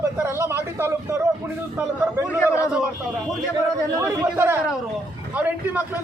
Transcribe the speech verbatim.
ಎಲ್ಲ ಮಾಗಡಿ ತಾಲೂಕಿನವರು ಕುಣಿಗಲ್ ತಾಲೂಕರು ಬೆಂಗಳೂರು ಅವ್ರ ಹೆಂಡತಿ ಮಕ್ಕಳು